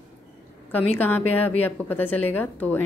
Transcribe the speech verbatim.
कमी कहाँ पे है अभी आपको पता चलेगा। तो